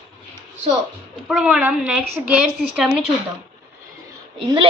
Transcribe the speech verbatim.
So ఇప్పుడు మనం next gear సిస్టమ్ని చూద్దాం. ఇందులో